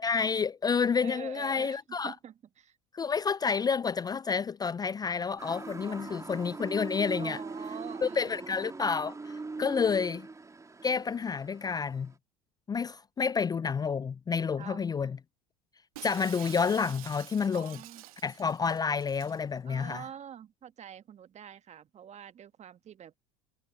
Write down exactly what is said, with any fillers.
ไง เออ มันเปเ็นยังไง ออ แล้วก็ คือไม่เข้าใจเรื่อง กว่าจะมาเข้าใจก็คือตอนท้าย ๆ แล้วว่า อ๋อ คนนี้มันคือคนนี้ คนนี้ ๆ อะไรอย่างเงี้ย อ๋ก็เป็นเหมือนกันหรือเปล่า อ ก็เลยแก้ปัญหาด้วยการ ไม่ ค ไม่ไปดูหนังโรง ในโรงค่ภาพะ ยนตร์ จะมาดูย้อนหลังเอาที่มันลงแพลตฟอร์มออนไลน์แล้ว อะไรแบบอ๋อ เนี้ยค่ะ เข้าใจคุณนุชได้ค่ะ เพราะว่าด้วยความที่แบบ